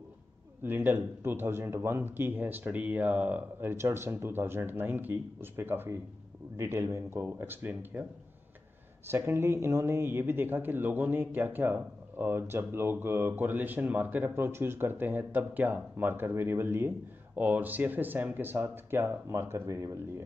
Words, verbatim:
Lindell two thousand one की है study या रिचर्डसन टू थाउजेंड नाइन की, उस पर काफ़ी डिटेल में इनको एक्सप्लेन किया। सेकेंडली इन्होंने ये भी देखा कि लोगों ने क्या क्या, जब लोग कोरिलेशन मार्कर अप्रोच यूज़ करते हैं तब क्या मार्कर वेरिएबल लिए और सी एफ एस एम के साथ क्या मार्कर वेरिएबल लिए।